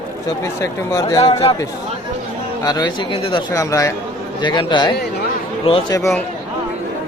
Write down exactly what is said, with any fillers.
চব্বিশ সেপ্টেম্বর দুই হাজার চব্বিশ। আর রয়েছে কিন্তু দর্শক আমরা যেখানটায় ক্রস এবং